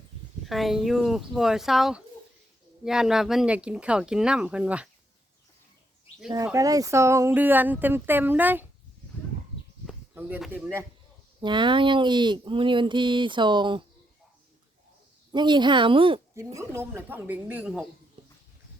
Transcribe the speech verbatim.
ให้อยู่บ่เศร้าย่านว่าเพิ่นอยากกินข้าวกินน้ำเพิ่นว่าก็ได้สองเดือนเต็มๆได้สองเดือนเต็มเลยยังยังอีกมื้อนี้วันที่สองยังอีกห้ามื้อกินยุบนมน่ะท้องเบ่งดึงหก